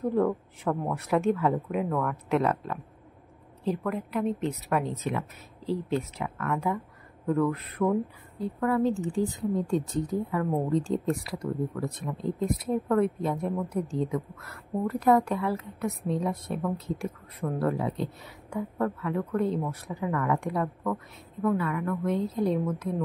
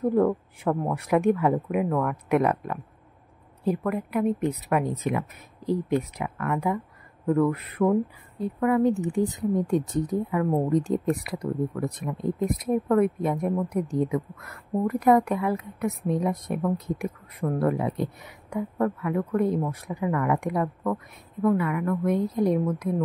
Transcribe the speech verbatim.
তুলো সব মশলা দিয়ে ভালো করে নোয়াতে লাগলাম। এরপর একটা আমি পেস্ট বানিয়েছিলাম, এই পেস্টটা আদা রসুন, এরপর আমি দিয়ে দিয়েছিলাম এতে জিরে আর মৌরি দিয়ে পেস্টটা তৈরি করেছিলাম। এই পেস্টটা এরপর ওই পেঁয়াজের মধ্যে দিয়ে দেবো। মৌরি দেওয়াতে হালকা একটা স্মেল আসছে এবং খেতে খুব সুন্দর লাগে। তারপর ভালো করে এই মশলাটা নাড়াতে লাগবো এবং নাড়ানো হয়ে গেলে এর মধ্যে